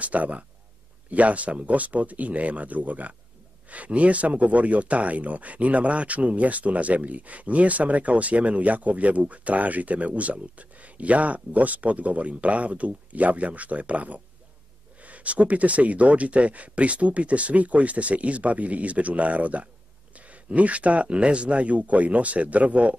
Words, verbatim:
stava: ja sam Gospod i nema drugoga. Nije sam govorio tajno, ni na mračnu mjestu na zemlji, nije sam rekao sjemenu Jakovljevu, tražite me uzalud. Ja, Gospod, govorim pravdu, javljam što je pravo. Skupite se i dođite, pristupite svi koji ste se izbavili između naroda. Ništa ne znaju koji nose drvo